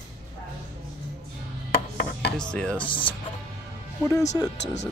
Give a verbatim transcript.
What is this? What is it? Is it